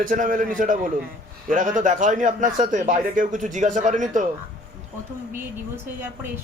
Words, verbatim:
হয়েছে না মেলেনি সেটা বলুন। এর আগে তো দেখা হয়নি আপনার সাথে, বাইরে কেউ কিছু জিজ্ঞাসা করেনি তো? প্রথম বিয়ে ডিভোর্স হয়ে যাওয়ার পরে